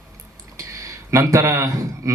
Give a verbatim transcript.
ನಂತರ